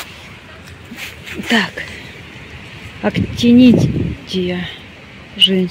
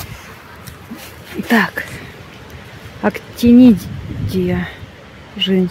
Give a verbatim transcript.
Так, актинидия. Женщина.